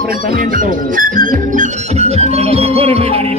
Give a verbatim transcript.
enfrentamiento entre los mejores bailarines.